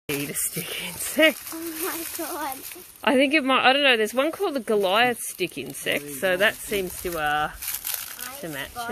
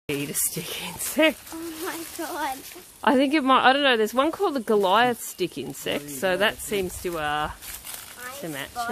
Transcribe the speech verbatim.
Eat a stick insect. Oh my god. I think it might, I don't know, there's one called the Goliath stick insect, so that seems to, uh, to match.